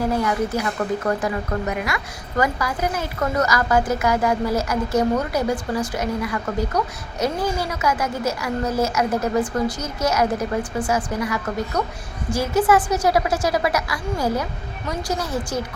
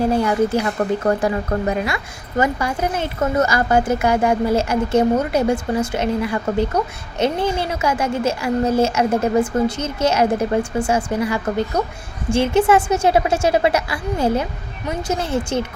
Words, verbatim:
ಯಾವ ರೀತಿ ಹಾಕೋಬೇಕು ಅಂತ ನೋಡ್ಕೊಂಡು ಬರೋಣ. ಒಂದು ಪಾತ್ರೆನ ಇಟ್ಕೊಂಡು ಆ ಪಾತ್ರೆ ಕಾದಾದಮೇಲೆ ಅದಕ್ಕೆ ಮೂರು ಟೇಬಲ್ ಸ್ಪೂನಷ್ಟು ಎಣ್ಣೆನ ಹಾಕೋಬೇಕು. ಎಣ್ಣೆ ಏನೇನು ಕಾದಾಗಿದೆ ಅಂದಮೇಲೆ ಅರ್ಧ ಟೇಬಲ್ ಸ್ಪೂನ್ ಜೀರಿಗೆ, ಅರ್ಧ ಟೇಬಲ್ ಸ್ಪೂನ್ ಸಾಸಿವೆನ ಹಾಕೋಬೇಕು. ಜೀರಿಗೆ ಸಾಸಿವೆ ಚಟಪಟ ಚಟಪಟ ಅಂದಮೇಲೆ ಮುಂಚೆನೇ ಹೆಚ್ಚಿ ಇಟ್ಕೊಂಡು